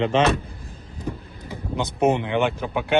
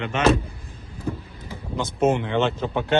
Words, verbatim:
Виглядає. У нас повний електропакет.